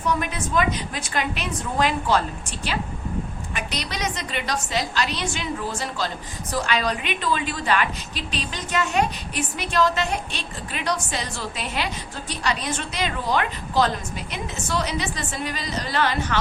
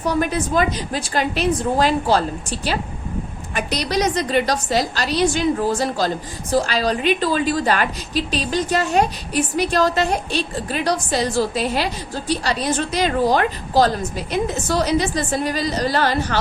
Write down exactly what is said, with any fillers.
format is what? Which contains row and column. ठीक है? A table is a grid of cell arranged in rows and column. So I already told you that कि table क्या है, इसमें क्या होता है, एक grid of cells होते हैं जो कि arranged होते हैं row और columns में. In so in this lesson we will learn how